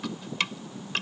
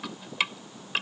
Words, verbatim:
(no speech)